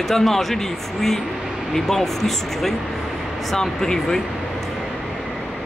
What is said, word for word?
Le temps de manger des fruits, les bons fruits sucrés, sans me priver.